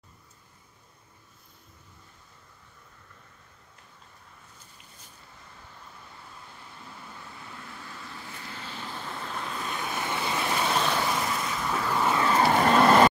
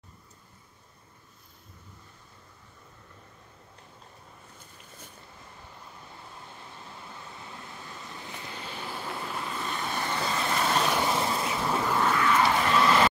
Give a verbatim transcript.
(no speech)